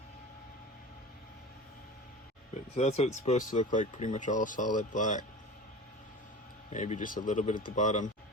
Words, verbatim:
So that's what it's supposed to look like, pretty much all solid black. Maybe just a little bit at the bottom.